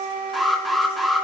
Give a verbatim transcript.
(no speech)